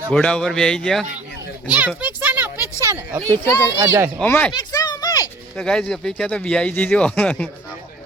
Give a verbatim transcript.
ઘોડા ઉપર બેહી ગયા. અપેક્ષા ને અપેક્ષા ને અપેક્ષા આ જાય ઓમાય તો ગાઈસ અપેક્ષા તો બિહાઈ જી જો